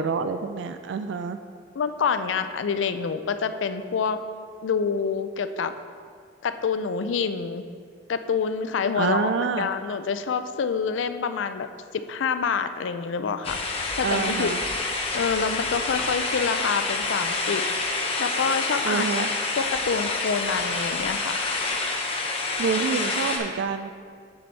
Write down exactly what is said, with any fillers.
เราะอะไรพวกเนี้ยอะฮะ เมื่อก่อนงานอดิเรกหนูก็จะเป็นพวกดูเกี่ยวกับการ์ตูนหนูหินการ์ตูนขายหัวอเราะเหมือนกันาหนูจะชอบซื้อเล่มประมาณแบบสิบห้าบาทอะไรอย่างงี้หรือเปล่าคะถ้าอะจำไม่ผิดฮะเออแล้วมันก็ค่อยๆขึ้นราคาเป็นสามสิบแล้วก็ชอบอ่านแบบอะฮะพวกการ์ตูนโคนันอะไรอย่างเงี้ยค่ะหนูหินชอบเหมือนกัน